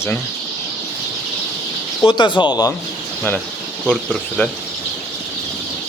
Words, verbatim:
O'ta sog'lom. Mana ko'rib turibsizlar.